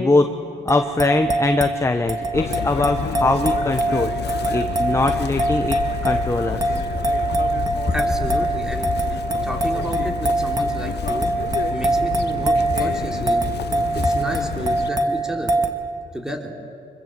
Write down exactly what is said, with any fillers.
both a friend and a challenge. It's about how we control it, not letting it control us. Absolutely, and talking about it with someone like you makes me think more consciously. It's nice to reflect each other together.